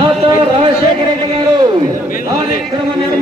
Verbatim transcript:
రాజశేఖర రెడ్డి గారు